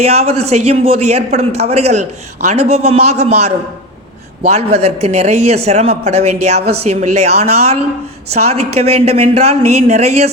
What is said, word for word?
எதையாவது செய்யும் போது ஏற்படும் தவறுகள் அனுபவமாக மாறும். வாழ்வதற்கு நிறைய சிரமப்பட வேண்டிய அவசியம் இல்லை. ஆனால் சாதிக்க வேண்டும் என்றால் நீ நிறைய